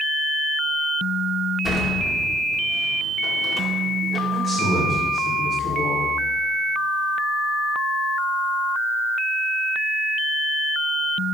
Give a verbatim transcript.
Excellent, said Mister Waller.